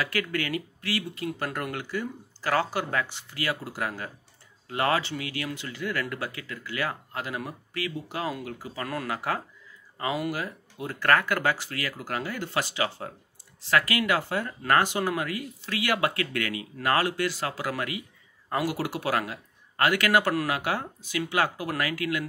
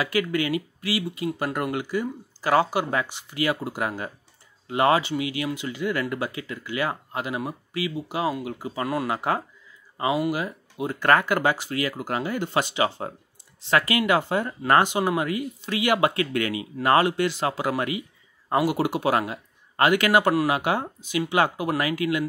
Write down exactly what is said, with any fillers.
Bucket biryani pre booking பண்ணுறவங்களுக்கு cracker packs ஃப்ரீயாக கொடுக்குறாங்க. லார்ஜ் மீடியம்னு சொல்லிட்டு ரெண்டு பக்கெட் இருக்கு இல்லையா, அதை நம்ம ப்ரீ புக்காக அவங்களுக்கு பண்ணோம்னாக்கா அவங்க ஒரு கிராக்கர் பேக்ஸ் ஃப்ரீயாக கொடுக்குறாங்க. இது ஃபஸ்ட் ஆஃபர். செகண்ட் ஆஃபர் நான் சொன்ன மாதிரி ஃப்ரீயாக பக்கெட் பிரியாணி நாலு பேர் சாப்பிட்ற மாதிரி அவங்க கொடுக்க போகிறாங்க. அதுக்கு என்ன பண்ணணுன்னாக்கா சிம்பிளாக அக்டோபர் நைன்டீன்லேருந்து